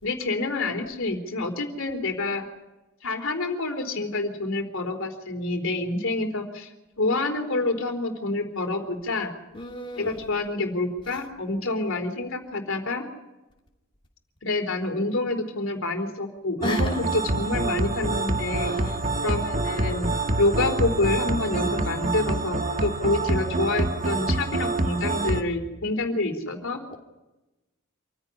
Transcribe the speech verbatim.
내 재능은 아닐 수는 있지만 어쨌든 내가 잘하는 걸로 지금까지 돈을 벌어봤으니 내 인생에서 좋아하는 걸로도 한번 돈을 벌어보자. 내가 음, 좋아하는 게 뭘까? 엄청 많이 생각하다가 그래, 나는 운동에도 돈을 많이 썼고 운동복도 정말 많이 샀는데 그러면은 요가복을 한번 여기서 만들어서 또 거기 제가 좋아했던 샵이랑 공장들을 공장들이 있어서